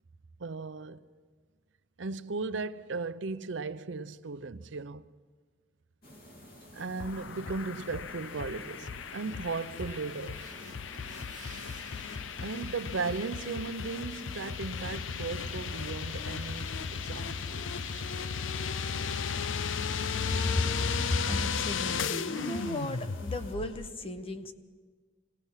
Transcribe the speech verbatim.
uh, and school that uh, teach life skills students, you know, and become respectful colleges and thoughtful leaders and the balanced human beings that impact both go beyond any exam. Absolutely. You know what? The world is changing